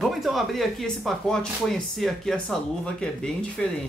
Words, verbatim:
Vamos então abrir aqui esse pacote e conhecer aqui essa luva que é bem diferente.